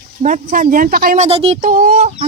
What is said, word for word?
Ba't saan? Diyan pa kayo mada dito oh.